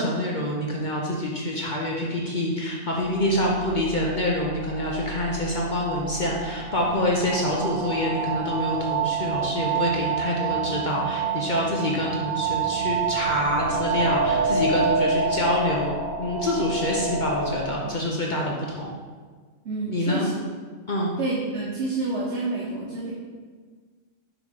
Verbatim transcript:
的内容，你可能要自己去查阅 P P T，然后 P P T 上不理解的内容，你可能要去看一些相关文献，包括一些小组作业，你可能都没有头绪，老师也不会给你太多的指导，你需要自己跟同学去查资料，自己跟同学去交流，嗯，自主学习吧，我觉得这是最大的不同。嗯，你呢？其实嗯。对，呃，其实我在美国这边